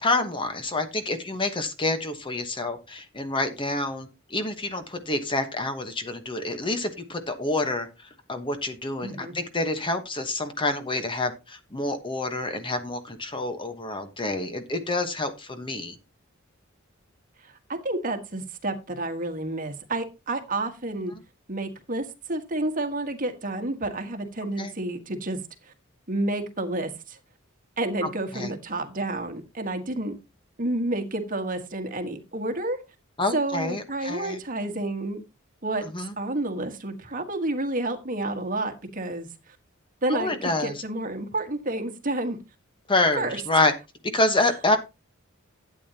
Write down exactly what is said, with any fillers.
time-wise. So I think if you make a schedule for yourself and write down, even if you don't put the exact hour that you're going to do it, at least if you put the order of what you're doing, I Mhm. think that it helps us some kind of way to have more order and have more control over our day. It, it does help for me. I think that's a step that I really miss. I I often Mhm. make lists of things I want to get done, but I have a Okay. tendency to just make the list and then go from the Okay. top down, and I didn't make it the list in any order. So Okay. Okay. prioritizing what's Mm-hmm. on the list would probably really help me out a lot because then Sure I it could get does. the more important things done First, first. right. Because I,